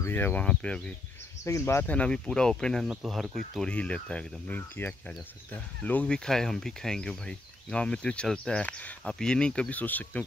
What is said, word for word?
भी है वहाँ पे अभी, लेकिन बात है ना अभी पूरा ओपन है ना तो हर कोई तोड़ ही लेता है एकदम, लेकिन किया क्या जा सकता है। लोग भी खाए हम भी खाएंगे भाई, गांव में तो चलता है। आप ये नहीं कभी सोच सकते हो